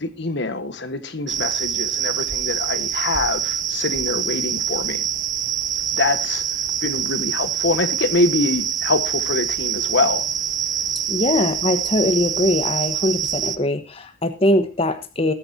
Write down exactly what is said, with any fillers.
the emails and the Teams messages and everything that I have sitting there waiting for me. That's been really helpful, and I think it may be helpful for the team as well. Yeah, I totally agree. I one hundred percent agree. I think that it